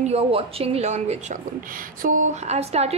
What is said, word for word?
You're watching Learn with Shagun. So I've started